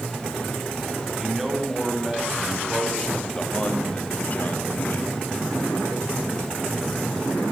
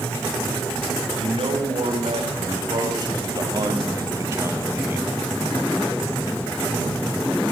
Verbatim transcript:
no more than twelve on